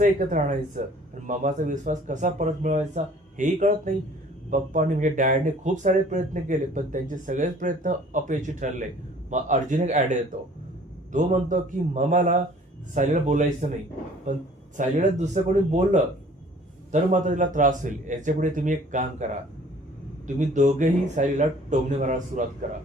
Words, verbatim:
एकत्र आणायचं, मामाचा विश्वास कसा परत मिळवायचा हेही कळत नाही. पप्पांनी म्हणजे डॅडने खूप सारे प्रयत्न केले, पण त्यांचे सगळेच प्रयत्न अपयशी ठरले. मग अर्जुन एक आयडिया येतो. तो म्हणतो की मामाला सायलीला बोलायचं नाही, पण सायलीला दुसरं कोणी बोललं तर मात्र तिला त्रास होईल. याच्या पुढे तुम्ही एक काम करा, तुम्ही दोघेही सायलीला टोमणे मारायला सुरुवात करा.